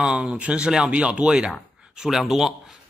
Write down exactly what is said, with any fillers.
嗯，存世量比较多一点，数量多。